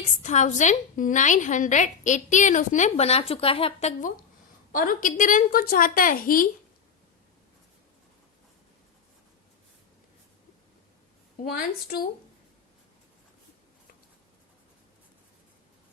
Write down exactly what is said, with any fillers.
Six thousand nine hundred eighty run उसने बना चुका है अब तक वो, और वो कितने रन को चाहता है? ही wants to